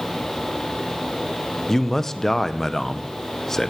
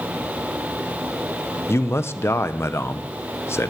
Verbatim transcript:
You must die, madame, said